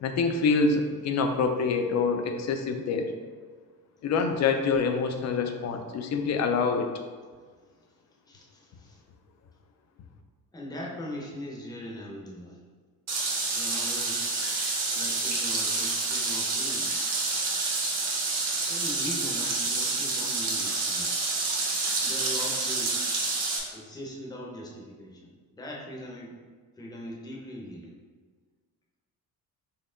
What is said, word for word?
Nothing feels inappropriate or excessive there. You don't judge your emotional response, you simply allow it. And that permission is rare in everyday life. We are always rushing or explaining our feelings. When we need moments, emotions don't need an explanation. They will allowed to exist without justification. That freedom, freedom is deeply healing.